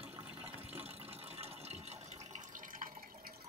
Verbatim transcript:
(no speech)